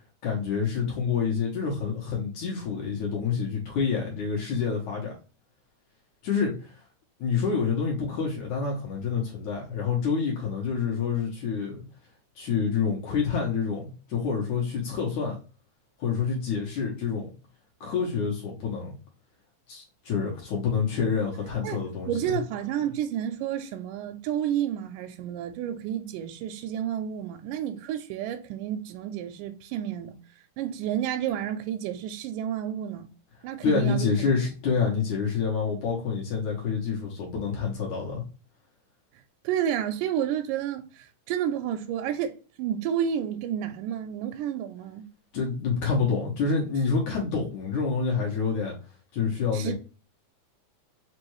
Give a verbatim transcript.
感觉是通过一些就是很很基础的一些东西去推演这个世界的发展。就是你说有些东西不科学，但它可能真的存在。然后周易可能就是说是去去这种窥探这种，就或者说去测算，或者说去解释这种科学所不能，就是所不能确认和探测的东西。我记得好像之前说什么周易吗，还是什么的，就是可以解释世间万物嘛。那你科学肯定只能解释片面的，那人家这玩意儿可以解释世间万物呢，那肯对啊，定要厉害。你解释是，对啊，你解释世界万物，包括你现在科学技术所不能探测到的。对的呀，所以我就觉得真的不好说，而且你周易你更难吗？你能看得懂吗？就看不懂，就是你说看懂这种东西还是有点，就是需要那，是